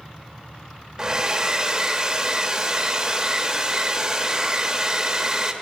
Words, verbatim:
(no speech)